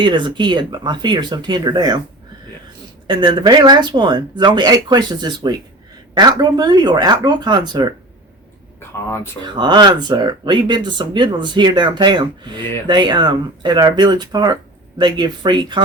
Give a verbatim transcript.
did as a kid, but my feet are so tender now. Yeah. And then the very last one. There's only eight questions this week. Outdoor movie or outdoor concert? Concert. Concert. We've been to some good ones here downtown. Yeah. They um at our village park, they give free concert.